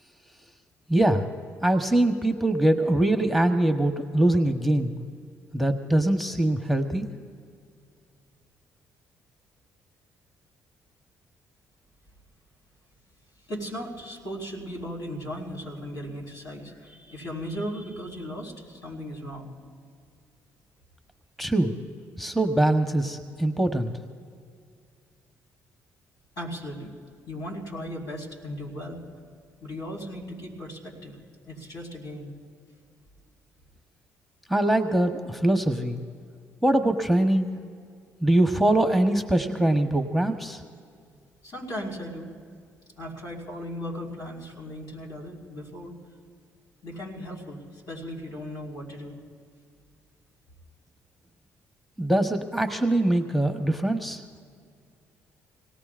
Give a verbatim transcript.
Yeah, I've seen people get really angry about losing a game. That doesn't seem healthy. It's not. Sports should be about enjoying yourself and getting exercise. If you're miserable because you lost, something is wrong. True. So balance is important. Absolutely. You want to try your best and do well, but you also need to keep perspective. It's just a game. I like that philosophy. What about training? Do you follow any special training programs? Sometimes I do. I've tried following workout plans from the internet other before. They can be helpful, especially if you don't know what to do. Does it actually make a difference?